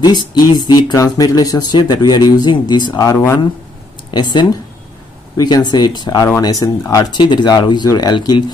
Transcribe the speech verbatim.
This is the transmetallation step that we are using, this R one S N. We can say it's R one S N R three, that is our usual alkyl